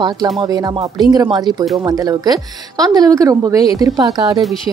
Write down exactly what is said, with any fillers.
பார்க்கலாமா வேணாமா அப்படிங்கிற மாதிரி போயிடும் அந்தளவுக்கு. ஸோ அந்தளவுக்கு ரொம்பவே எதிர்பார்க்காத விஷயம்